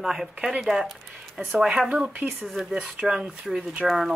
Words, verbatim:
I have cut it up, and so I have little pieces of this strung through the journal.